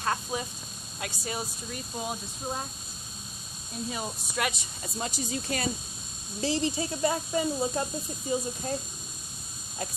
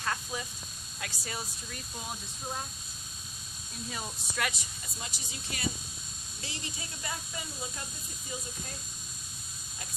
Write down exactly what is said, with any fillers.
half lift, exhales to refold, just relax. Inhale, stretch as much as you can. Maybe take a back bend, look up if it feels okay.